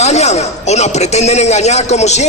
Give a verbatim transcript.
engañan o nos pretenden engañar como siempre.